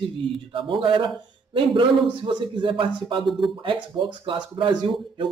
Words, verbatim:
vídeo, tá bom, galera? Lembrando, se você quiser participar do grupo Xbox Clássico Brasil, eu